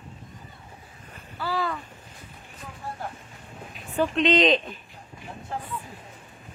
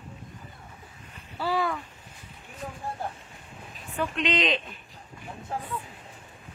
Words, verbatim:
Oh. Sukli.